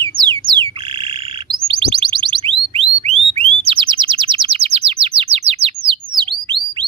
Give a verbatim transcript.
(no speech)